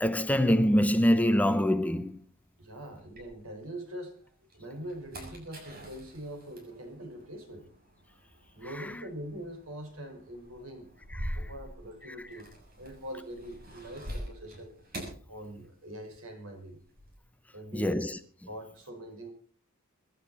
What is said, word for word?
extending machinery longevity. Yeah, and the intelligence stress management reduces the frequency of uh, mechanical replacement, lowering the maintenance cost and improving overall productivity. And it was very nice conversation on A I Sand Mining, and we Yes. got so many things